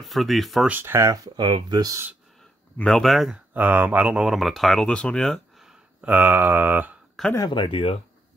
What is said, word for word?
for the first half of this mailbag. Um, I don't know what I'm going to title this one yet. Uh, kind of have an idea.